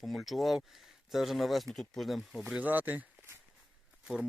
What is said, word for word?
помульчував. Це вже на весну тут будемо обрізати.